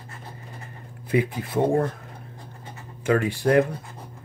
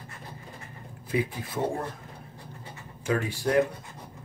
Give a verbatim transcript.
fifty-four, thirty-seven,